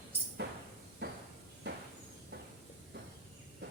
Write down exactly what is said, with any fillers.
(no speech)